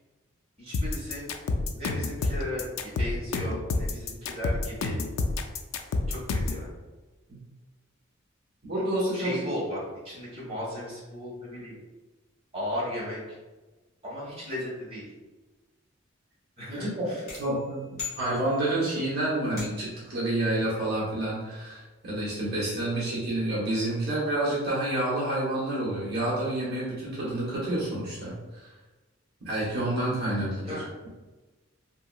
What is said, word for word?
Hiçbirisi ne bizimkilere benziyor, ne bizimkiler gibi. Çok kötü yani. Burada olsun şey bol bak, içindeki malzemesi bol, ne bileyim, ağır yemek ama hiç lezzetli değil. Hayvanların şeyinden mi hani çıktıkları yayla falan filan ya da işte beslenme şekli ya bizimkiler birazcık daha yağlı hayvanlar oluyor. Yağ da yemeğe bütün tadını katıyor sonuçta. Belki ondan kaynaklıdır.